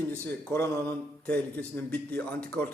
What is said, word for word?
İkincisi koronanın tehlikesinin bittiği, antikor